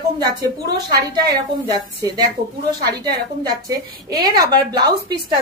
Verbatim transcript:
এরকম যাচ্ছে, পুরো শাড়িটা এরকম যাচ্ছে, দেখো পুরো শাড়িটা এরকম যাচ্ছে। এর আবার ব্লাউজ পিসটা